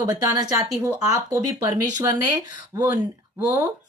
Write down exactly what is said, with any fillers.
बताना चाहती हूँ, आपको भी परमेश्वर ने वो वो